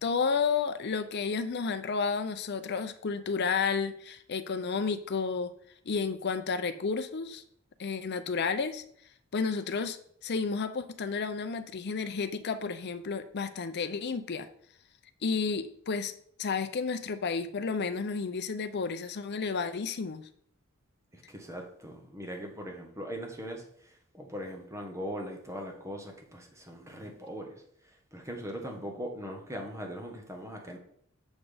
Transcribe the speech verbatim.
todo lo que ellos nos han robado a nosotros, cultural, económico y en cuanto a recursos eh, naturales, pues nosotros seguimos apostando a una matriz energética, por ejemplo, bastante limpia. Y pues sabes que en nuestro país por lo menos los índices de pobreza son elevadísimos. Es que exacto. Mira que, por ejemplo, hay naciones, o por ejemplo Angola y todas las cosas, que pues son re pobres. Pero es que nosotros tampoco no nos quedamos atrás aunque estamos acá